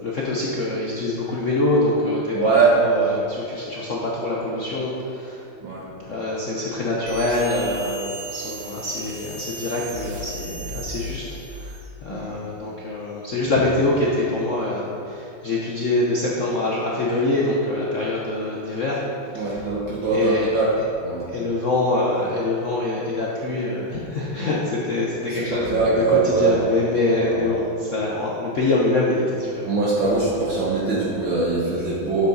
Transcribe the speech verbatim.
Le fait aussi qu'ils utilisent beaucoup le vélo, donc euh, t'es Ouais, ouais, pas, ouais. tu, tu, tu ressens pas trop la pollution. Ouais. Euh, c'est c'est très naturel, euh, ils sont assez, assez directs mais assez, assez justes. Euh, donc euh, c'est juste la météo qui a été pour moi. Euh, j'ai étudié de septembre à, à février, donc euh, la période euh, d'hiver, Ouais, dans, dans, dans et, l'hiver, quoi. Ouais. et le vent, euh, et, le vent et, et la pluie, euh, c'était c'était quelque chose de, de Ouais, quotidien. ouais. Mais, mais- mais bon, ça, le pays en lui-même il était super. Moi, cette année, je suis parti en été, du coup, euh, il faisait beau.